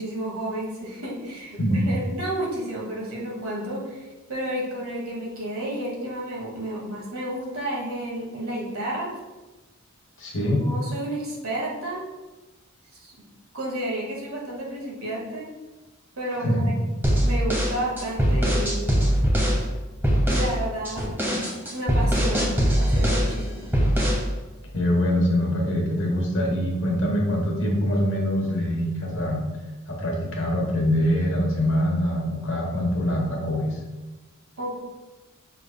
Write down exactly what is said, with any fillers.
muchísimo hobbies, no muchísimo, pero sí unos cuantos, pero el con el que me quedé y el que más me, gu- me- más me gusta es, el, es la guitarra. No soy una experta, consideraría que soy bastante principiante, pero me, me gusta bastante y, y la verdad me apasiona, me apasiona muchísimo. Qué bueno, se nota que, que te gusta. Y cuéntame cuánto tiempo más o menos le dedicas a, a practicar o aprender a la semana o cada cuánto la, la coges.